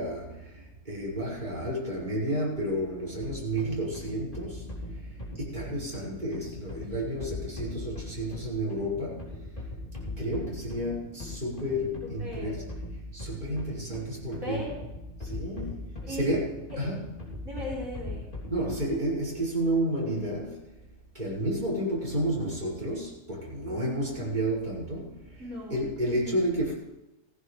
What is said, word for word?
eh, baja, alta, media, pero los años mil doscientos y tal vez antes, el año setecientos, ochocientos en Europa, creo que serían súper interes, interesantes porque... Sí, sería... Ajá. Dime, dime, dime. No, es que es una humanidad que al mismo tiempo que somos nosotros, porque no hemos cambiado tanto, no. el, el hecho de que